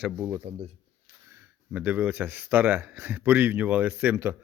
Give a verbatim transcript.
Ще було там десь. Ми дивилися старе, порівнювали з цим, то